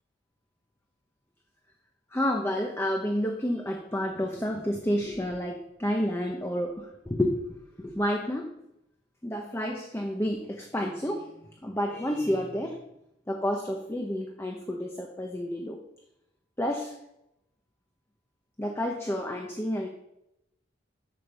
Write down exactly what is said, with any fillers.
Huh, well, I've been looking at part of Southeast Asia like Thailand or Vietnam. The flights can be expensive, but once you are there, the cost of living and food is surprisingly low. Plus, the culture and scenery